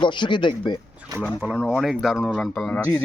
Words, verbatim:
দর্শকই দেখবে। উলান পালানো অনেক দারুণ উলান পালানো। জি